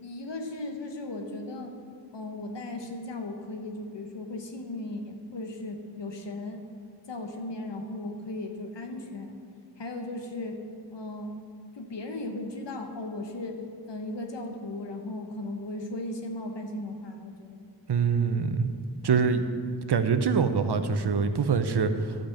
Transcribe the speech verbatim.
一个是就是我觉得，嗯，我带身价我可以就比如说会幸运一点，或者是有神在我身边，然后我可以就是安全。还有就是，嗯，就别人也会知道哦，我是嗯一个教徒，然后可能不会说一些冒犯性的话，我觉得。嗯，就是感觉这种的话，就是有一部分是。